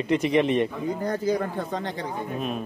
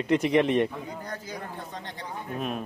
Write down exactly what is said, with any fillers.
इट्टी चिकिया लिए इन है चिकिया ठसा ने करे हम्म